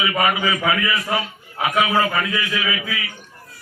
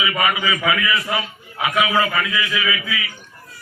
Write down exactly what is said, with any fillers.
పాటు మేము పని చేస్తాం. అక్కడ కూడా పనిచేసే వ్యక్తి